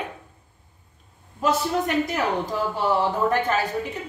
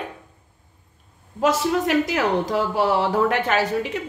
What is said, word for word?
बस सेमती आ अध घंटा चालीस मिनट